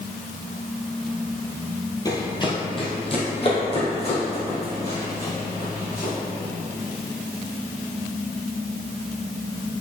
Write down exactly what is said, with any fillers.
(no speech)